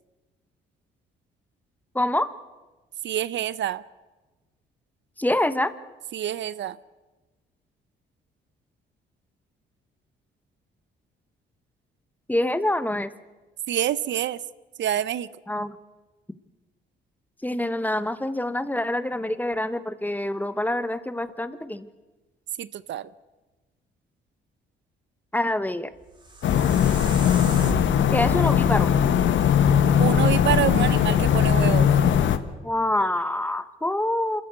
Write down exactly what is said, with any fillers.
¿Cómo? Sí es esa, ¿Sí es esa? sí es esa. ¿Sí es esa o no es? Sí es, sí es. Ciudad de México. No. Sí, nena, nada más pensé en una ciudad de Latinoamérica grande porque Europa la verdad es que es bastante pequeña. Sí, total. A ver, ¿qué es un ovíparo? Un ovíparo es un animal que pone huevos. Ah, oh.